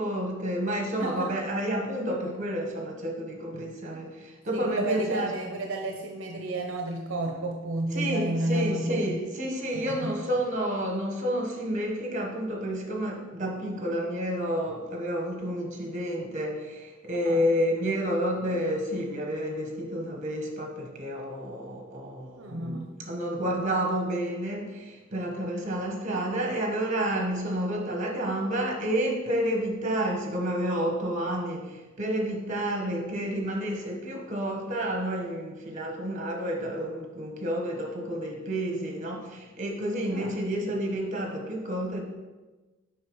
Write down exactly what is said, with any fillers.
Ma insomma, vabbè, e appunto per quello insomma cerco di compensare. Dopo aver pensato sempre dalle simmetrie, no, del corpo, appunto. Sì, sì, sì, sì, sì, io non sono, non sono simmetrica appunto perché siccome da piccola mi ero, avevo avuto un incidente Ah, e mi ero, eh, sì, mi aveva investito una Vespa perché ho, ho- mm, ah, non guardavo bene per attraversare la strada e allora mi sono rotta la gamba e per evitare, siccome avevo otto anni, per evitare che rimanesse più corta, hanno infilato un ago e do- un, un chiodo e dopo con dei pesi, no? E così invece ah, di essere diventata più corta